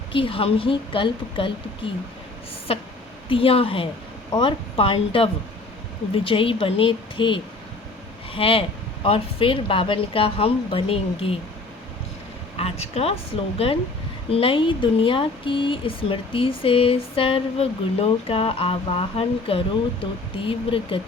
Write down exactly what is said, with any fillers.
कि हम ही कल्प कल्प की शक्तियाँ हैं और पांडव विजयी बने थे, है और फिर बाबा ने कहा हम बनेंगे। आज का स्लोगन, नई दुनिया की स्मृति से सर्व गुणों का आवाहन करो तो तीव्र गति